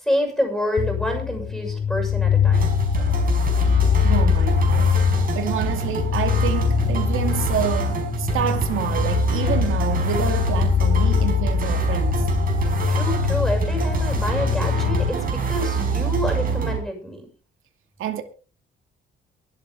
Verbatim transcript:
Save the world one confused person at a time. Oh my god. But honestly, I think influencer start small. Like even now, without a platform, we influence our friends. True, true. Every time I buy a gadget, it's because you recommended me. And